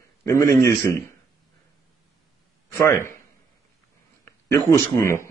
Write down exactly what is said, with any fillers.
ne mene nyesei fine ye ko school no